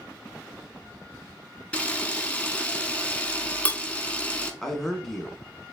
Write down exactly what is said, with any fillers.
I heard you.